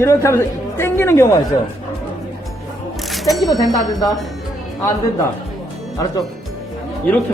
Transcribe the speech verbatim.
이렇게 하면서 땡기는 경우가 있어요. 땡기도 된다 안 된다? 안 된다. 알았죠? 이렇게